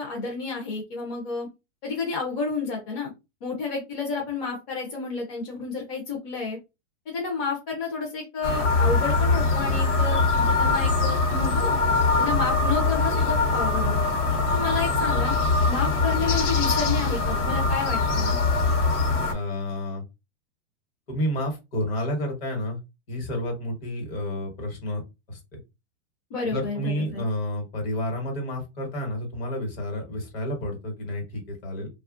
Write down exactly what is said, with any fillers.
आदरणीय आहे किंवा मग अ, कधी-कधी अवघड होऊन जातं ना. मोठ्या व्यक्तीला जर आपण माफ करायचं म्हटलं, त्यांच्याकडून जर काही चुकलंय, तर त्यांना माफ करणं थोडंसं एक अ, अवघड पण होतं आणि एक अ, म्हणजे त्यांना एक अ, आपण म्हणतो ना, त्यांना माफ न करणं सुद्धा खूप अवघड होतं. तर मला एक सांगा, माफ करणे म्हणजे विसरणे आहे का? तुम्हाला काय वाटतं? अ, तुम्ही माफ कोणाला करताय ना, ही सर्वात मोठी अ, प्रश्न असते. जर बरोबर, तुम्ही अ, बरोबर. परिवारामध्ये माफ करताय ना, तर तुम्हाला विसारा विसरायला पडतं, की नाही ठीक आहे चालेल.